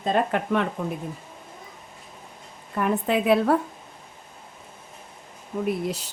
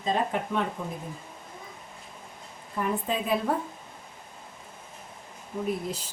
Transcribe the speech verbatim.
ಈ ಥರ ಕಟ್ ಮಾಡ್ಕೊಂಡಿದ್ದೀನಿ. ಕಾಣಿಸ್ತಾ ಇದೆ ಅಲ್ವಾ? ನೋಡಿ ಎಷ್ಟು